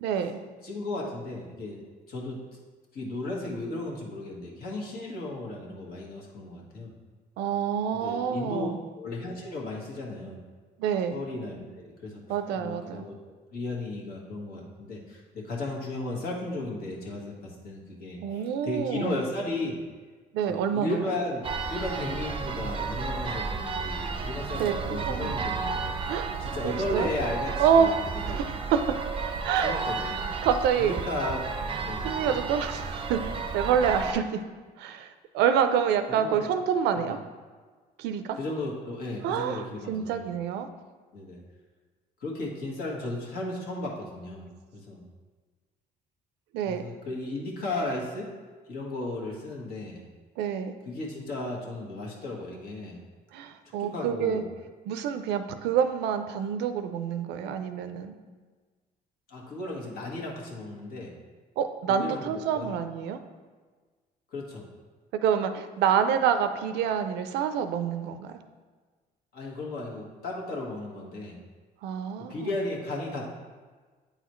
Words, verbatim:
네. 찍은 것 같은데 이게 저도 드 그게 노란색이 왜 그런 건지 모르겠는데 향신료랑 이런 거 많이 넣어서 그런 것 같아요. 근데 인도 어. 원래 향신료 많이 쓰잖아요, 네. 커리나 이런 데. 그래서 맞아요, 아마 그런 것 맞아요. 비리아니가 그런 것 같은데 근데 가장 중요한 건 쌀 품종인데 제가 생 봤을 때는 그게 되게 길어요, 오. 쌀이. 네. 그 얼마나? 일반 일반 백미보다 우리나라에서 먹는 그 일반 쌀보다 네. 거의 두 배는 돼요. 진짜 진짜요? 애벌레 어. 알같이 되게 생겼거든요. 갑자기 그러니까 네. 흥미가 좀 떨어지는 애벌레 알이라니. 얼마 그러면 그 약간 거의 정도로 손톱만 네네. 해요? 그 길이가? 정도 어 예 그 정도로 진짜 길거든요. 기네요. 네네. 그렇게 긴 쌀은 저도 살면서 처음 봤거든요. 그래서 그래서 네. 그 인디카 라이스 이런 거를 쓰는데 네. 그게 진짜 저는 맛있더라고요, 이게. 어 그게 촉촉하고 무슨 그냥 바 그것만 단독으로 먹는 거예요? 아니면은 아 그거랑 이제 난이랑 같이 먹는데 어 난도 의외로 탄수화물 뭔가 아니에요? 그렇죠. 그러니까 그러면 난에다가 비리아니를 싸서 먹는 건가요? 아니 그런 거 아니고 따로따로 먹는 건데 그 아. 비리아니에 간이 다